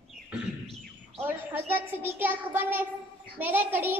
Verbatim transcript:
और हजरत सिद्दीक़ अकबर ने मेरे करीब